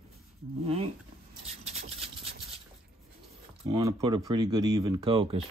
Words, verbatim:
All right. I want to put a pretty good even coat, because